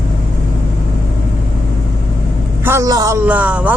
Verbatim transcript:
Allah Allah.